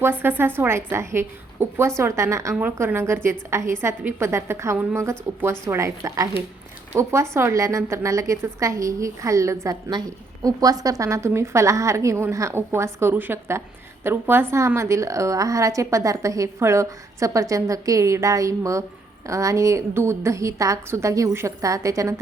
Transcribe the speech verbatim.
उपवास कसा सोडायचा आहे? उपवास सोडताना आंघोळ करणं गरजेचं आहे. सात्विक पदार्थ खाऊन मगच उपवास सोडायचा आहे. उपवास सोडल्यानंतर ना लगेचच काहीही खाल्लं जात नाही. उपवास करताना तुम्ही फलाहार घेऊन हा उपवास करू शकता. तर उपवासामधील आहाराचे पदार्थ हे फळं, सफरचंद, केळी, डाळिंब आणि दूध, दही, ताकसुद्धा घेऊ शकता. त्याच्यानंतर